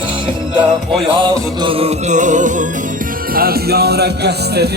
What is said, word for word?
İçimdə oyaq durdu, əğyara qəst edib